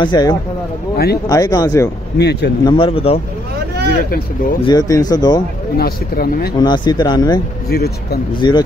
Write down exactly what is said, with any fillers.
कहाँ से आए हो? आए कहाँ से हो? नंबर बताओ। जीरो तीन सौ दो जीरो तीन सौ दो उनासी तिरानवे उनासी तिरानवे जीरो छप्पन जीरो